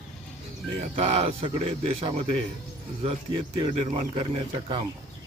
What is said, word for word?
आणि आता सगळे देशामध्ये जातीय तेढ निर्माण करण्याचं काम